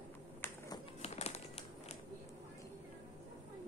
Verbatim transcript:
(no speech)